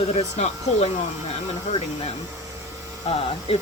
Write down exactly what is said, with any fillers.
so that it's not pulling on them and hurting them. Uh, if